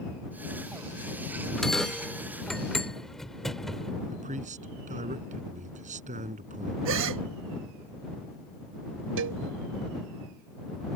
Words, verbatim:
The priest directed me to stand upon the ground.